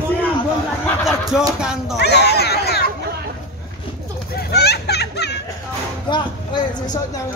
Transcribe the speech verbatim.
Simbol lagi kerja kantor. Enggak, weh sesuk nyang